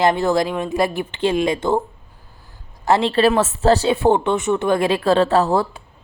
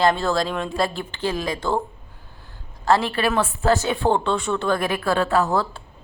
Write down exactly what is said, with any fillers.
आम्ही दोघांनी मिळून तिला गिफ्ट केलेला आहे तो. आणि इकडे मस्त असे फोटोशूट वगैरे करत आहोत.